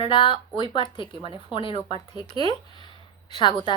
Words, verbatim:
আপনারা ওই পার থেকে মানে ফোনের ওপার থেকে স্বাগতা